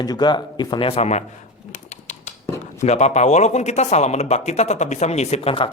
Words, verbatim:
juga eventnya sama. Nggak apa-apa, walaupun kita salah menebak, kita tetap bisa menyisipkan kaki